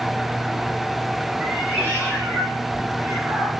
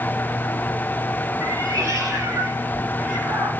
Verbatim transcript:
(no speech)